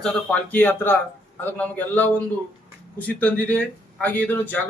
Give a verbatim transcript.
ಪಾಲ್ಕಿ ಯಾತ್ರಾ ಅದಕ್ಕೆ ನಮಗೆಲ್ಲ ಒಂದು ಖುಷಿ ತಂದಿದೆ. ಹಾಗೆ ಇದನ್ನು ಜಾಗ